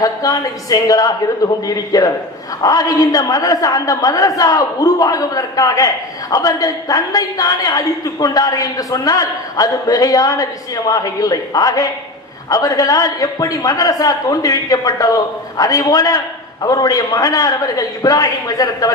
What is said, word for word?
ஹக்கான விஷயங்களாக இருந்து கொண்டிருக்கிறது. ஆக இந்த மதரசா அந்த மதரசா உருவாகுவதற்காக அவர்கள் தன்னை தானே அழித்துக் கொண்டார்கள் என்று சொன்னால் அது மிகையான விஷயமாக இல்லை. ஆக அவர்களால் எப்படி மதரசா தோன்றுவிக்கப்பட்டதோ அதே போல அவருடைய மகனார் அவர்கள் இப்ராஹிம் ஹஜரத்